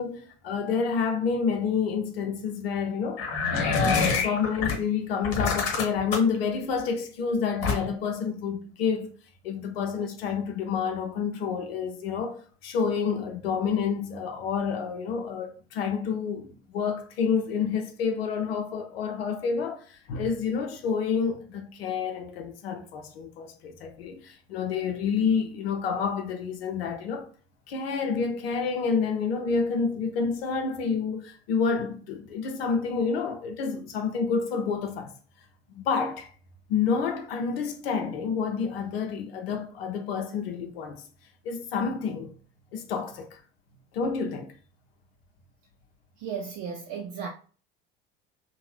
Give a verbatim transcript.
Uh, there have been many instances where you know uh, permanence really comes out of care. I mean, the very first excuse that the other person would give if the person is trying to demand or control is you know showing uh, dominance, uh, or uh, you know uh, trying to work things in his favor or her or her favor, is you know showing the care and concern first in first place. I feel you know they really you know come up with the reason that you know care we are caring, and then you know we are con- we're concerned for you. We want to, it is something you know it is something good for both of us, but not understanding what the other re- other other person really wants is something is toxic, don't you think? Yes, yes, exactly.